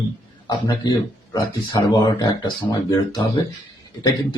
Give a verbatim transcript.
আপনাকে রাত্রি সাড়ে বারোটা একটা সময় বেরোতে হবে। এটা কিন্তু